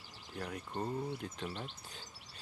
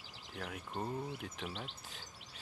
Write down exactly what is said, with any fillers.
des haricots, des tomates,